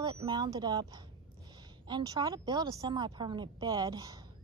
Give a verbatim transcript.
Mound it up and try to build a semi-permanent bed